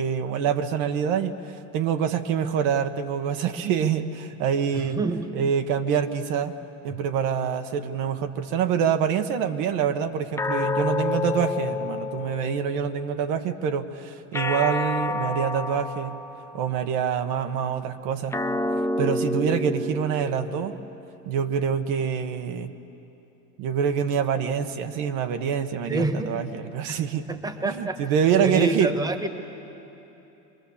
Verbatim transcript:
eh, la personalidad. Tengo cosas que mejorar, tengo cosas que ahí eh, cambiar quizás para ser una mejor persona, pero de apariencia también, la verdad. Por ejemplo, yo no tengo tatuajes, hermano, tú me veías, yo no tengo tatuajes, pero igual me haría tatuajes o me haría más, más otras cosas. Pero si tuviera que elegir una de las dos, yo creo que yo creo que mi apariencia, sí, mi apariencia me haría un tatuaje, algo así. Si tuviera que elegir.